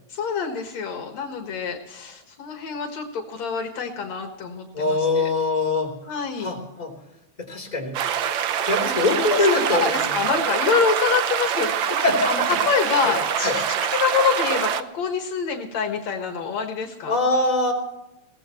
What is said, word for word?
そうなんですよ。なので、その辺はちょっとこだわりたいかなって思っあてまして。あ、はい。はは。いや、確かに。いや、確かに音楽いかがですか？なんか色々伺ってますけど、あの、例えば、地はい。理的なもので言えばここに住んでみたいみたいなのおありですか？ああ。